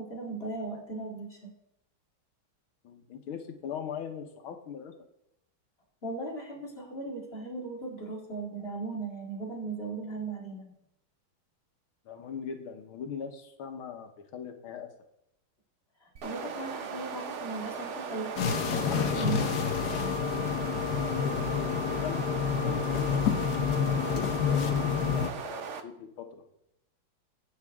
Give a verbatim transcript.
كده بنضيع وقتنا وبنفشل. انت نفسك في نوع معين من الصحاب في المدرسه؟ والله بحب صحابي اللي بيتفهموا ضغوط الدراسة وبيدعمونا يعني بدل ما يزودوا الهم علينا. ده مهم جدا، وجود ناس فاهمه بيخلي الحياه اسهل. طب انت كان أحسن حاجة في المدرسة انت خلتك تتعلم منها؟ التزام الالتزام بالمواعيد والفتره.